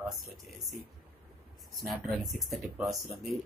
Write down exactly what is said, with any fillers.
Processor వచ్చేసి Snapdragon six thirty processor ఉంది.